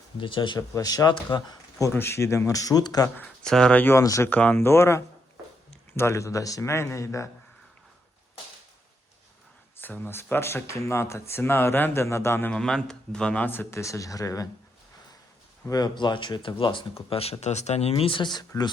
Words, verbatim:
Дитяча площадка, поруч їде маршрутка. Це район ЖК Андора. Далі туди сімейний йде. Це у нас перша кімната. Ціна оренди на даний момент дванадцять тисяч гривень. Ви оплачуєте власнику перший та останній місяць, плюс